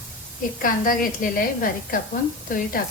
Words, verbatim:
एक कांदा घेतलेला आहे बारीक कापून, तोही टाक